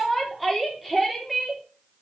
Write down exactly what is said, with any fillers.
Are you kidding me?